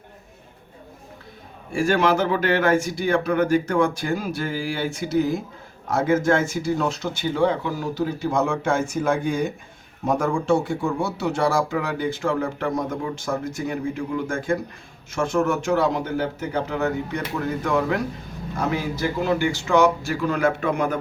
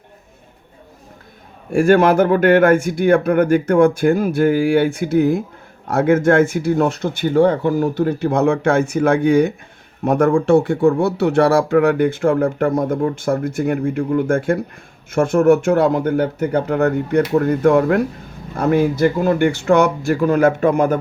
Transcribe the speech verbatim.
এই যে মাদারবোর্ডের আইসিটি আপনারা দেখতে পাচ্ছেন যে এই আইসিটি আগের যে আইসিটি নষ্ট ছিল, এখন নতুন একটি ভালো একটা আইসি লাগিয়ে মাদারবোর্ডটা ওকে করব। তো যারা আপনারা ডেস্কটপ ল্যাপটপ মাদারবোর্ড সার্ভিসিংয়ের ভিডিওগুলো দেখেন, সচরাচর আমাদের ল্যাব থেকে আপনারা রিপেয়ার করে নিতে পারবেন। আমি যে কোনো ডেস্কটপ যে কোনো ল্যাপটপ মাদারবোর্ড